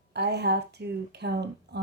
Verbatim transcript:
I have to count on